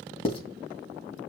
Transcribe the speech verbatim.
(no speech)